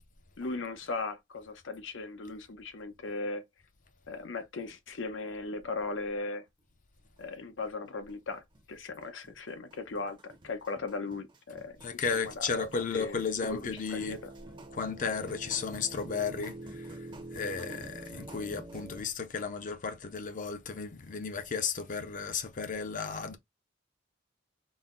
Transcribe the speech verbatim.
lui non sa cosa sta dicendo, lui semplicemente eh, mette insieme le parole eh, in base a una probabilità che siano messe insieme, che è più alta, calcolata da lui. Cioè, e che c'era quel, quell'esempio di quante R ci sono in Strawberry, eh, in cui appunto, visto che la maggior parte delle volte mi veniva chiesto per sapere la